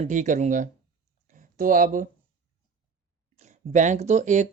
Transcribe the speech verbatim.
ठीक करूँगा। तो अब बैंक तो एक